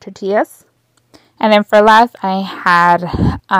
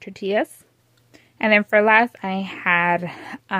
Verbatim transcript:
tortillas. And then for last, I had